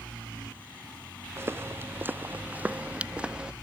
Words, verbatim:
(no speech)